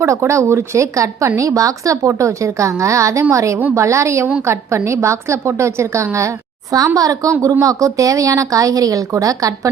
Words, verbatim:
கூட கூட உரித்து கட் பண்ணி பாக்ஸில் போட்டு வச்சுருக்காங்க. அதே மாதிரியும் பல்லாரியவும் கட் பண்ணி பாக்ஸில் போட்டு வச்சுருக்காங்க. சாம்பாருக்கும் குருமாவுக்கும் தேவையான காய்கறிகள் கூட கட் பண்ணி